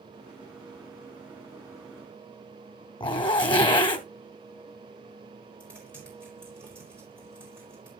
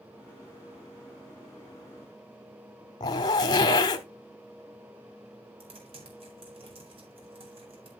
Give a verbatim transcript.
(no speech)